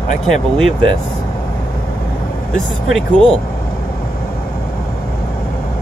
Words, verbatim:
I can't believe this. This is pretty cool.